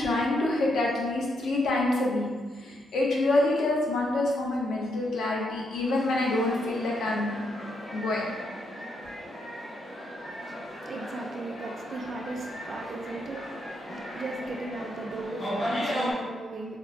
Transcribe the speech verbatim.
trying to hit at least three times a week. It really does wonders for my mental clarity, even when I don't feel like I'm going. Exactly, that's the hardest part, isn't it? Just getting out the door and moving.